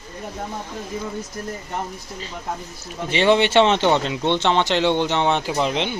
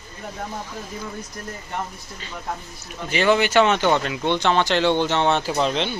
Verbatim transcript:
যেভাবে ইচ্ছা বানাতে পারবেন, গোল জামা চাইলেও গোল জামা বানাতে পারবেন,